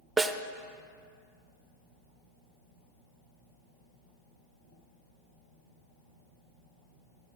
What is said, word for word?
(no speech)